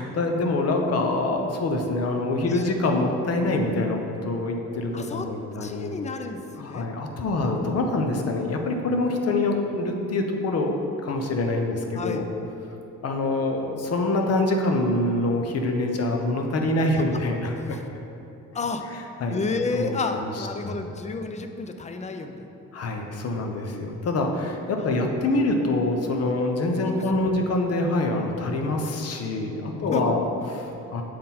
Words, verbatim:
たいでもなんか、そうですね、あの、お昼時間もったいないみたいなことを言ってるあ、そっ方もいたちにりなるんすはい、ね。あとはどうなんですかね、やっぱりこれも人によるっていうところかもしれないんですけど、はい。あの、そんな短時間のお昼寝じゃ物足りないよみたいな。あ、はい、ええ、あ、思ってました。なるほど、じゅうごふん、にじゅっぷんじゃ足りないよみたいな。はい、そうなんですよ。ただ、やっぱやってみると、その、全然この時間で、はい、あの、足りますし、あとは、あ